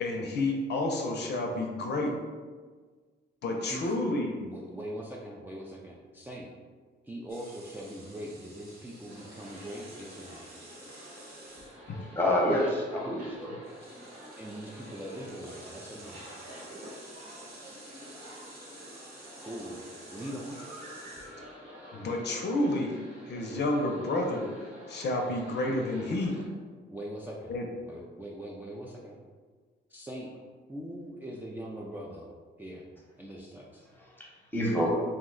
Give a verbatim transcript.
and he also shall be great. But He's truly, w- wait one second. Wait one second. Saint, he also shall be great. Did this people become great? Yes or no? Uh, yes, I believe so. And these people are Israelites. Yes or no? Cool. Read on. but truly his younger brother shall be greater than he. Wait one second. And Wait, wait, wait, wait one second. Saint, who is the younger brother here in this text? Ephraim.